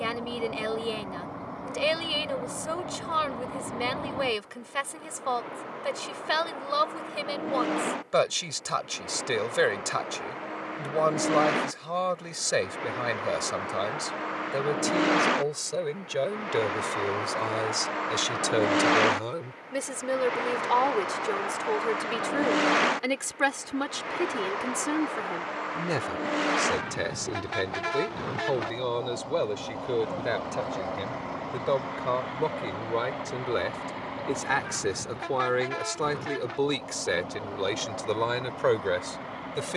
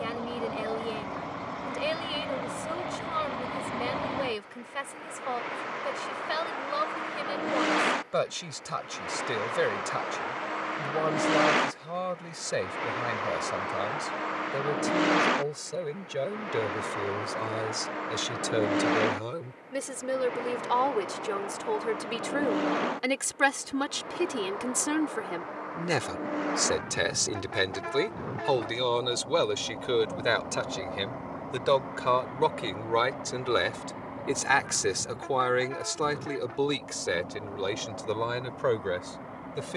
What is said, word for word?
Ganymede and Aliena, and Aliena was so charmed with his manly way of confessing his faults that she fell in love with him at once. But she's touchy still, very touchy, and one's life is hardly safe behind her sometimes. There were tears also in Joan Durbeyfield's eyes as she turned to go home. Missus Miller believed all which Jones told her to be true, and expressed much pity and concern for him. Never, said Tess independently, holding on as well as she could without touching him, the dog cart rocking right and left, its axis acquiring a slightly oblique set in relation to the line of progress. The